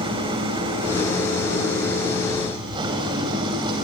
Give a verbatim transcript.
(no speech)